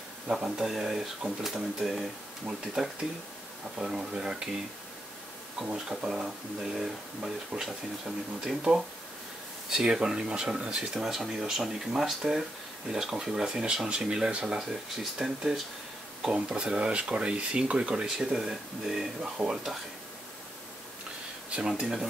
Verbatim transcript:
La pantalla es completamente multitáctil. Podemos ver aquí cómo es capaz de leer varias pulsaciones al mismo tiempo. Sigue con el mismo el sistema de sonido Sonic Master y las configuraciones son similares a las existentes con procesadores Core i cinco y Core i siete de, de bajo voltaje. Se mantiene también